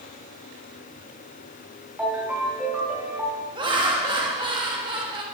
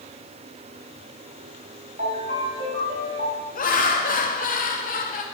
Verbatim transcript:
(no speech)